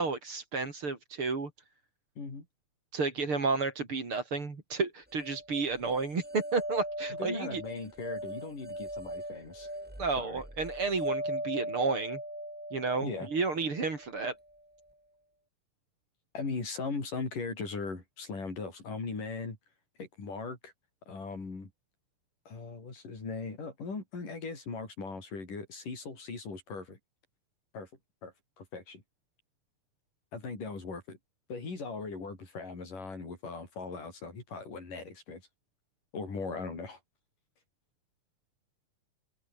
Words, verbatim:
expensive too. Mm-hmm. To get him on there to be nothing, to to just be annoying. like, like you get a main character, you don't need to get somebody famous. No, right. And anyone can be annoying. You know, yeah. You don't need him for that. I mean, some some characters are slam dunks. Omni-Man, heck, Mark. Um, uh, what's his name? Uh, well, I guess Mark's mom's pretty good. Cecil, Cecil was perfect, perfect, perfect, perfection. I think that was worth it. But he's already working for Amazon with um, Fallout, so he probably wasn't that expensive. Or more, I don't know.